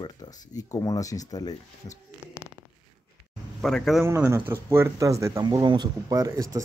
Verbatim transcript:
puertas y cómo las instalé. Para cada una de nuestras puertas de tambor vamos a ocupar estas